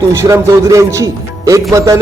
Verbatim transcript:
तुळशीराम चौधरी यांची एकमताने